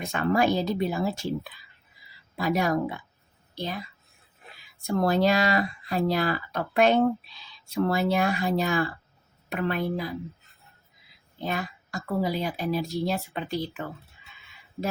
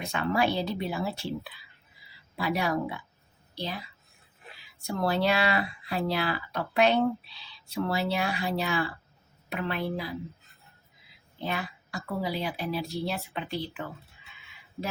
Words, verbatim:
bersama, ya dibilangnya cinta. Padahal enggak, ya. Semuanya hanya topeng, semuanya hanya permainan. Ya, aku ngelihat energinya seperti itu.